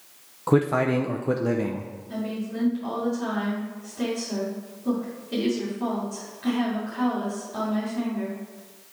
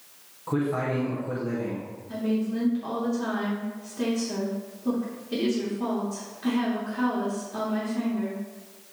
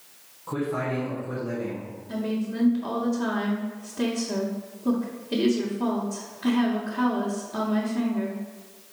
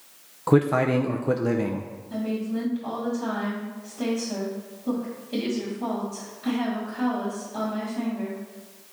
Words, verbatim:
Quit fighting or quit living. Amazement all the time. Stay, sir. Look, it is your fault. I have a callus on my finger.